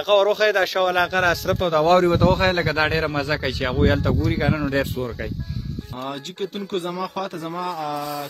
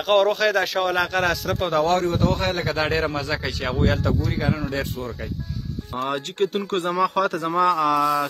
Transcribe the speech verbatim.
هغه وروخه دا شو علاقه را صرف دا واوري وته وخه لکه دا ډیره مزه کوي چې هغه یلته ګوري کنه نو ډیر سور کوي. جی کتونکو زما خواته زما